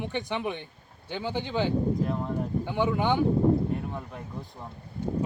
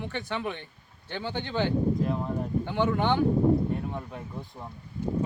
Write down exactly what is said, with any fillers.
મુખે સાંભળવી. જય માતાજી ભાઈ. જય માતાજી. તમારું નામ? નિર્મલભાઈ ગોસ્વામી.